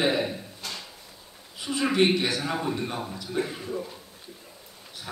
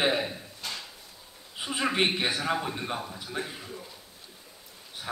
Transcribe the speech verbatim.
수술비 개선하고 있는 거하고 마찬가지죠.